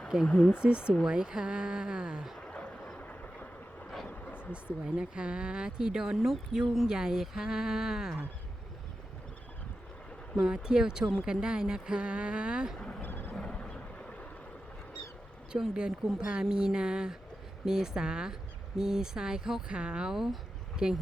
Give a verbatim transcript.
แก่งหินสวยๆค่ะสวยๆนะคะที่ดอนนกยูงใหญ่ค่ะมาเที่ยวชมกันได้นะคะช่วงเดือนกุมภามีนาเมษามีทรายขาวๆแก่ง